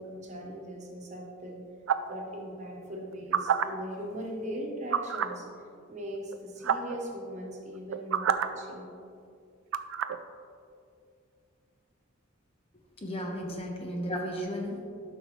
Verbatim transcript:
overcome challenges in subtle but impactful ways, and the humor in their interactions makes the serious moments even more touching. Yeah, exactly. And that visual